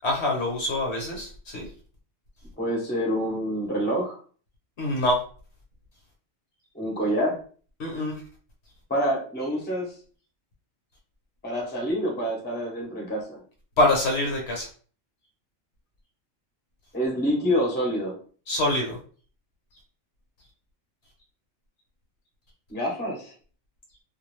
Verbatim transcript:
Ajá, lo uso a veces, sí. Puede ser un reloj, No. un collar. Mm-mm. Para, ¿lo usas para salir o para estar adentro de casa? Para salir de casa. ¿Es líquido o sólido? Sólido. ¿Gafas?